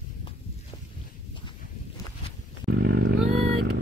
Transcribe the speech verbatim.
Look!